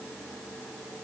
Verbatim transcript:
(no speech)